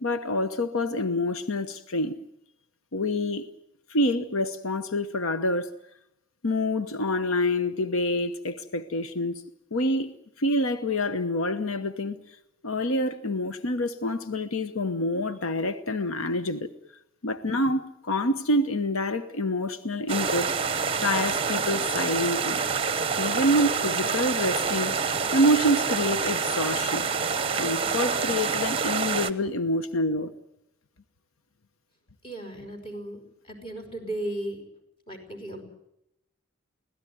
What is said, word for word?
but also cause emotional strain. We feel responsible for others, moods, online, debates, expectations. We feel like we are involved in everything. Earlier, emotional responsibilities were more direct and manageable, but now, constant indirect emotional input tires people silently. Even when physical resting, emotions create exhaustion. Comfort creates an invisible emotional load. Yeah, and I think at the end of the day, like thinking